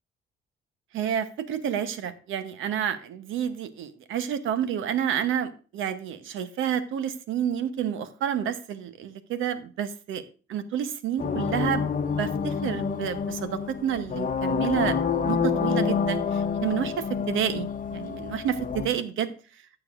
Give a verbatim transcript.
هي فكرة العِشرة، يعني أنا دي دي عِشرة عمري وأنا أنا يعني شايفاها طول السنين يمكن مؤخرًا بس ال اللي كده، بس أنا طول السنين كلّها بافتخر ب بصداقتنا اللي مكمّلة مدة طويلة جدًا، إحنا من وإحنا في ابتدائي، يعني من وإحنا في ابتدائي بجد